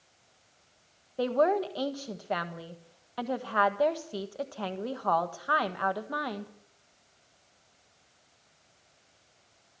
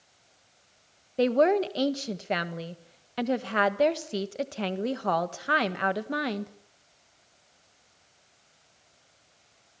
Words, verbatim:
They were an ancient family, and have had their seat at Tangley Hall time out of mind.